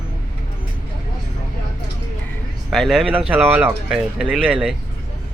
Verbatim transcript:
ไปเลยไม่ต้องชะลอหรอกเออไปเรื่อยๆเลย